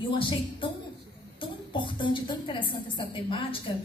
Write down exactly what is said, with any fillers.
E eu achei tão, tão importante, tão interessante essa temática,